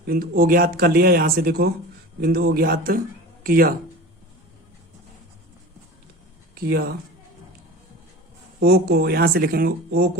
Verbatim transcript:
बिंदु ओ ज्ञात कर लिया, यहां से देखो बिंदु ओ ज्ञात किया किया ओ को यहां से लिखेंगे ओ को